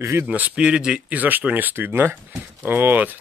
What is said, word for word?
видно спереди и за что не стыдно. Вот.